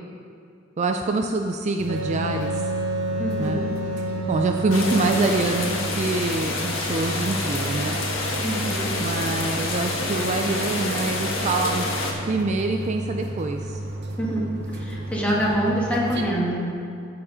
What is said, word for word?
Eu acho que como eu sou do signo de Áries, né? Bom, já fui muito mais ariana do que eu sou hoje em dia, né? Mas eu acho que o ariano, né, ele fala primeiro e pensa depois. Você joga a bomba e sai correndo.